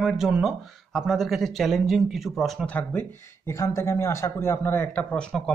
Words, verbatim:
এর জন্য আপনাদের কাছে চ্যালেঞ্জিং কিছু প্রশ্ন থাকবে। এখান থেকে আমি আশা করি আপনারা একটা প্রশ্ন